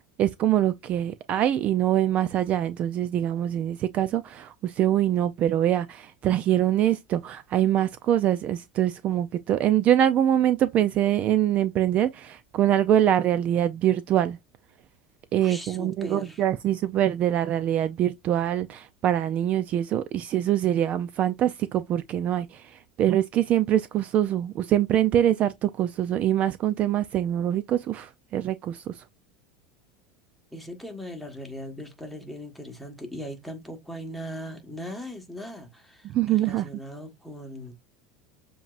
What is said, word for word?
es como lo que hay y no ven más allá. Entonces, digamos, en ese caso, usted, uy, no, pero vea, trajeron esto, hay más cosas. Esto es como que to- en, yo en algún momento pensé en emprender con algo de la realidad virtual, Uy, eh, como un súper. negocio así súper de la realidad virtual para niños y eso, y si eso sería fantástico porque no hay. Pero es que siempre es costoso. Usted emprender es harto costoso y más con temas tecnológicos, uff, es re costoso. Ese tema de la realidad virtual es bien interesante y ahí tampoco hay nada, nada es nada relacionado con,